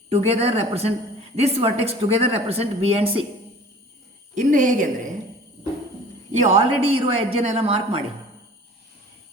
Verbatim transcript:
Together represent this vertex together represent B and C. ಇನ್ನು ಹೇಗೆ ಅಂದರೆ ಈ ಆಲ್ರೆಡಿ ಇರುವ ಎಡ್ಜನ್ನೆಲ್ಲ ಮಾರ್ಕ್ ಮಾಡಿ.